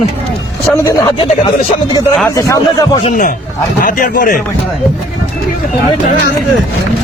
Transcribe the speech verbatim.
সামনে দিন হাতিয়ার টাকা দেবেন, সামনের দিকে আচ্ছা সামনে যা বসেন না হাতিয়ার পরে